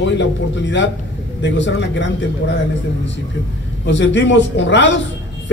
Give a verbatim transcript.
Hoy la oportunidad de gozar una gran temporada en este municipio. Nos sentimos honrados.